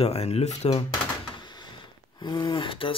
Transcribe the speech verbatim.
Ein Lüfter. Das